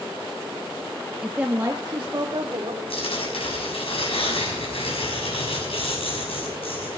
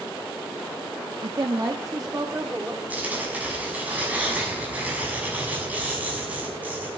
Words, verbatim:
Ik ben like to smoke a bowl.